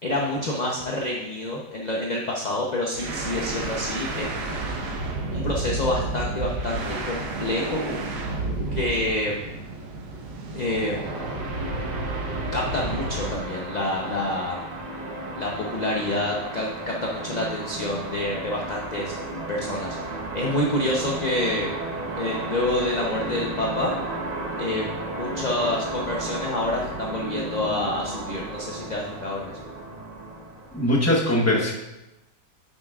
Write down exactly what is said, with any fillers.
era mucho más reñido en, la, en el pasado, pero sí sigue siendo así. Es un proceso bastante, bastante complejo que eh, capta mucho también la, la, la popularidad, capta mucho la atención de, de bastantes personas. Es muy curioso que eh, luego de la muerte del Papa, eh, muchas conversiones ahora están volviendo a, a subir. No sé si te has fijado en eso. Muchas conversiones.